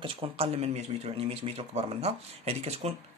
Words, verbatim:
كتكون اقل من مية متر، يعني مية متر كبر منها، هذه كتكون